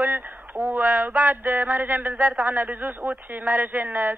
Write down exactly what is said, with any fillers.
وبعد مهرجان بنزرت عنا لزوز اوت في مهرجان